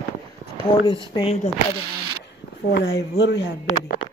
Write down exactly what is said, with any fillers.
hardest fans I've ever had before, and I've literally had many.